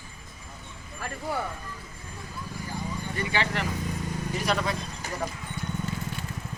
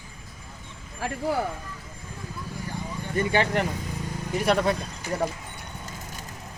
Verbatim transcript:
అడుగో దీనికి కట్టరాను ఇది చట్టపక్క ఇది